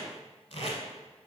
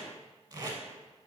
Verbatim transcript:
(no speech)